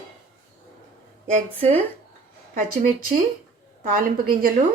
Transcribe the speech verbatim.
eggs, పచ్చిమిర్చి, తాలింపు గింజలు,